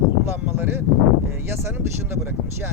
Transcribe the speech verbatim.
kullanmaları e, yasanın dışında bırakılmış. Yani